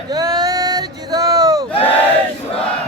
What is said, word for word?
Jai Jijau, Jai Shivrai.